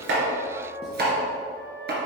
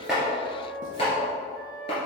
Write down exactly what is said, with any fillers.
(no speech)